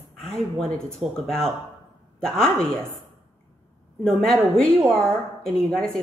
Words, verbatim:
I wanted to talk about the obvious. No matter where you are in the United States